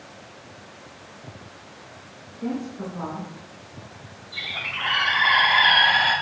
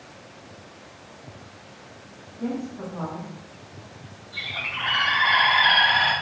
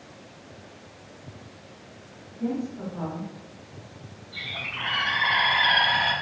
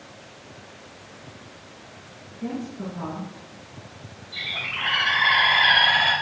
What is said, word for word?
Yes, Papa.